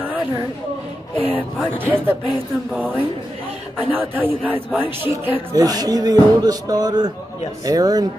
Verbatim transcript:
daughter and participates in bowling, and I'll tell you guys why she kicks butt. Is she the oldest daughter? Yes. Erin?